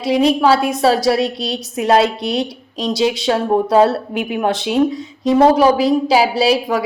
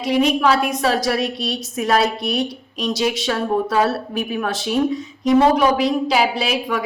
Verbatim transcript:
ક્લિનિકમાંથી surgery kit, સિલાઈ kit, injection bottle, BP machine, haemoglobin tablet વગેરે